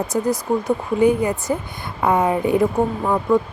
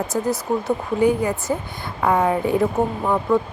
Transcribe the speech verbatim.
বাচ্চাদের স্কুল তো খুলেই গেছে আর এরকম